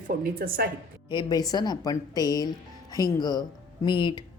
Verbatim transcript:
फोडणीचं साहित्य. हे बेसन आपण तेल, हिंग, मीठ,